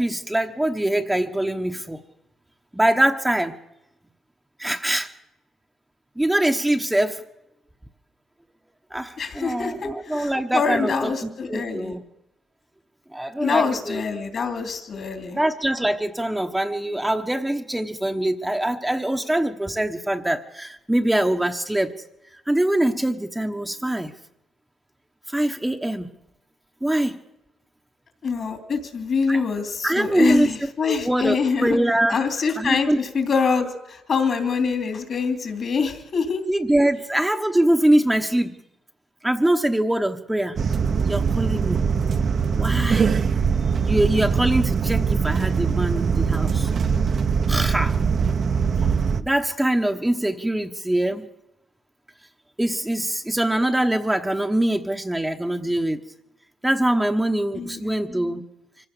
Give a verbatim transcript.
pissed. Like, what the heck are you calling me for? By that time, you know they sleep safe. Ah, no, I don't like that kind For of that was talking to too early. people. I don't That like was too people. early. That was too early. That's just like a turn off, and you, I would definitely change it for him later. I, I, I was trying to process the fact that maybe I overslept, and then when I checked the time, it was five, five a m. Why? No, it really was I so haven't given a early. single word of prayer. I'm still I trying to haven't. figure out how my morning is going to be. You get? I haven't even finished my sleep. I've not said a word of prayer. You're calling me. Why? You you are calling to check if I had a man in the house. Ha! That kind of insecurity, eh, is is is on another level. I cannot me personally I cannot deal with. That's how my money went to.